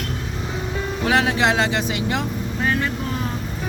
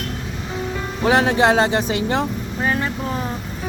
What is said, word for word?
Wala nag-aalaga sa inyo? Wala na po.